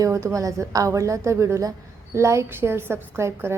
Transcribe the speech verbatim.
Video तुम्हाला जर आवडला तर व्हिडिओला लाईक शेअर सबस्क्राईब करा.